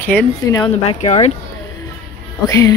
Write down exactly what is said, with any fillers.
kids, you know, in the backyard. Okay.